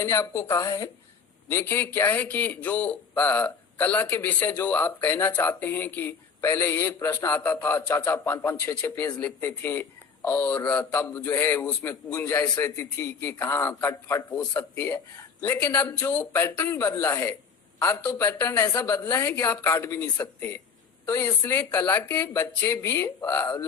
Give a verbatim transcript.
मैंने आपको कहा है, देखिए क्या है कि जो आ, कला के विषय जो आप कहना चाहते हैं कि पहले एक प्रश्न आता था, चाचा पांच पांच छह छह पेज लिखते थे और तब जो है उसमें गुंजाइश रहती थी कि कहाँ कट फट हो सकती है। लेकिन अब जो पैटर्न बदला है, अब तो पैटर्न ऐसा बदला है कि आप काट भी नहीं सकते। तो इसलिए कला के बच्चे भी